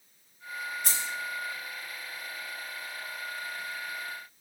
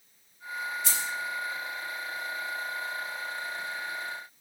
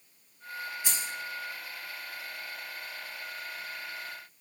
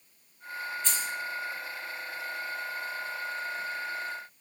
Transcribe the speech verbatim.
(no speech)